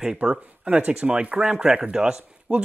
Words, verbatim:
paper. I'm going to take some of my graham cracker dust.